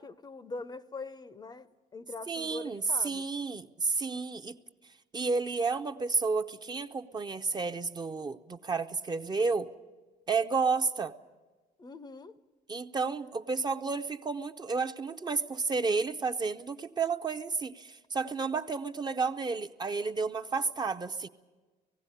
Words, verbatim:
que, que o Dahmer foi, né, entre aspas, Sim, glorificado. sim, sim. E, e ele é uma pessoa que quem acompanha as séries do, do cara que escreveu é, gosta. Uhum. Então, o pessoal glorificou muito, eu acho que muito mais por ser ele fazendo do que pela coisa em si. Só que não bateu muito legal nele. Aí ele deu uma afastada, assim.